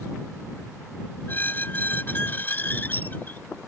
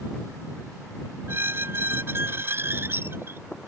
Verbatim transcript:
(no speech)